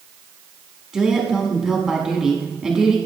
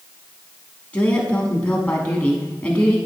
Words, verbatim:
Juliet felt impelled by duty, and duty